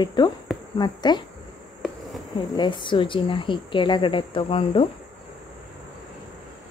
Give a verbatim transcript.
ಇಟ್ಟು ಮತ್ತೆ ಇಲ್ಲೇ ಸೂಜಿನ ಹೀಗೆ ಕೆಳಗಡೆ ತಗೊಂಡು